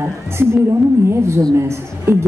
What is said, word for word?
συμπληρώνουν οι εύζωνες.